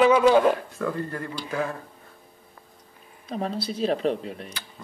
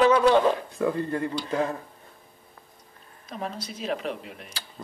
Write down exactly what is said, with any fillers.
Sto figlia di puttana. No, ma non si tira proprio lei.